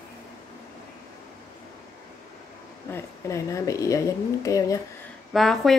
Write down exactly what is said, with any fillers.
Đấy, cái này nó bị dính keo nha. Và khoen